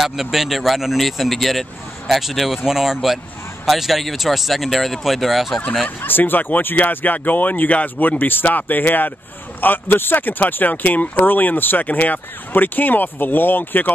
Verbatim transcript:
happened to bend it right underneath him to get it. Actually did it with one arm, but I just got to give it to our secondary. They played their ass off tonight. Seems like once you guys got going, you guys wouldn't be stopped. They had uh, the second touchdown came early in the second half, but it came off of a long kickoff.